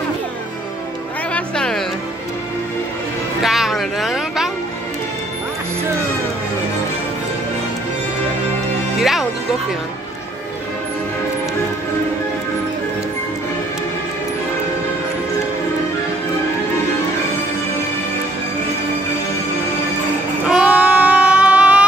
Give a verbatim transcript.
Ai maçã. Caramba. Maçã. Tira a onda dos golfinhos.